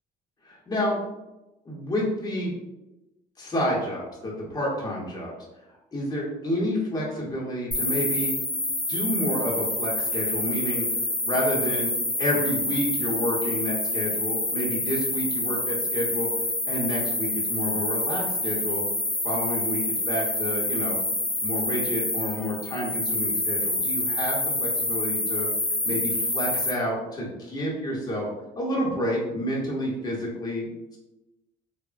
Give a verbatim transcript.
Now, with the side jobs, the the part-time jobs, is there any flexibility to maybe do more of a flex schedule? Meaning, rather than every week you're working that schedule, maybe this week you work that schedule, and next week it's more of a relaxed schedule. Following week, it's back to, you know, more rigid or more time-consuming schedule. Do you have the flexibility to maybe flex out to give yourself a little break mentally, physically?